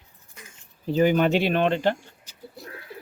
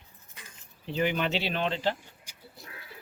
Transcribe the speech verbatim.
এই যে ওই মাঝেরই নর এটা।